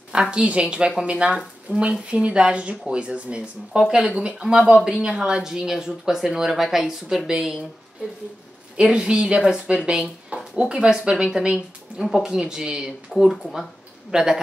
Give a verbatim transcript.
Aqui, gente, vai combinar uma infinidade de coisas mesmo. Qualquer legume, uma abobrinha raladinha junto com a cenoura vai cair super bem. Ervilha. Ervilha vai super bem. O que vai super bem também, um pouquinho de cúrcuma pra dar